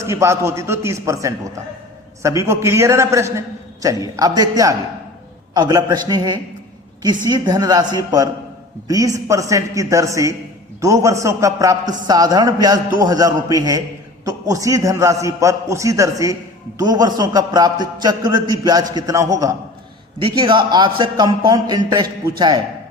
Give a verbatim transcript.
की बात होती तो तीस परसेंट होता। सभी को क्लियर है ना प्रश्न? चलिए अब देखते हैं आगे। अगला प्रश्न है, किसी धनराशि पर बीस परसेंट की दर से दो वर्षों का प्राप्त साधारण ब्याज दो हजार रुपए है, तो उसी धनराशि पर उसी दर से दो वर्षों का प्राप्त चक्रवृद्धि ब्याज कितना होगा? देखिएगा आपसे कंपाउंड इंटरेस्ट पूछा है,